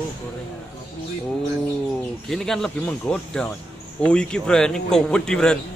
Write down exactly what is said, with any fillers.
Oh, gini kan lebih menggoda. Oh, iki brand ini kok wedi brand.